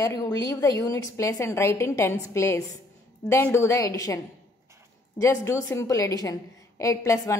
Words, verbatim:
Here you leave the units place and write in tens place. Then do the addition. Just do simple addition. eight plus one